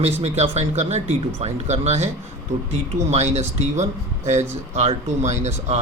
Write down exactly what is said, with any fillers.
इसमें क्या फाइंड करना है, टी टू फाइंड करना है। तो T to minus T one as are to minus are